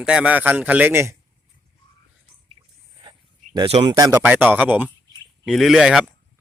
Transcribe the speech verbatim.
แต้มมาคันคันเล็กนี่เดี๋ยวชมแต้มต่อไปต่อครับผมมีเรื่อยๆครับ